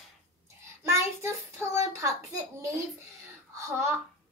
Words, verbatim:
Mine's just pillow pops. It means hot.